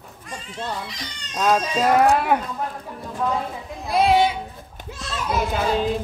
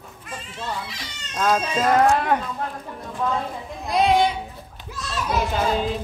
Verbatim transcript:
Ada.